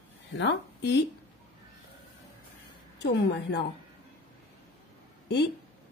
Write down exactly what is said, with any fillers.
هنا اي ثم هنا اي